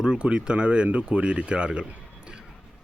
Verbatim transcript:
பொருள் குறித்தனவே என்று கூறியிருக்கிறார்கள்.